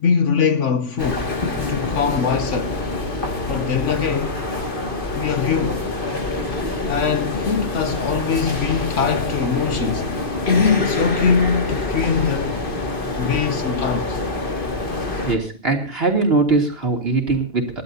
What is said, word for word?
be relying on food to calm myself. But then again, we are human, and food has always been tied to emotions. Maybe it's okay to feel that way sometimes. Yes, and have you noticed how eating with